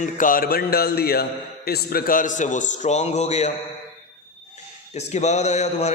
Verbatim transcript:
Carbon डाल दिया, इस प्रकार से वो स्ट्रॉन्ग हो गया। इसके बाद आया तुम्हारा